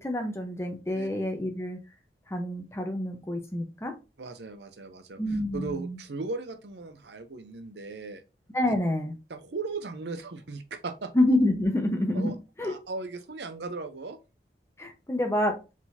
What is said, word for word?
베트남 전쟁 때의 일을 단 다루고 있으니까. 맞아요, 맞아요, 맞아요. 저도 음. 줄거리 같은 거는 다 알고 있는데 이게 네네. 딱 호러 장르다 보니까 어 아 어 이게 손이 안 가더라고요. 근데 막